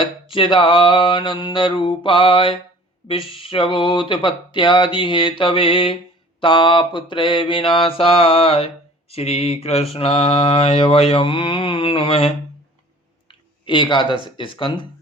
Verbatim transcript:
सच्चिदानन्दरूपाय विश्वभूतपत्यादिहेतवे तापत्रय विनाशाय श्रीकृष्णाय वयं नमः। एकादश स्कंद।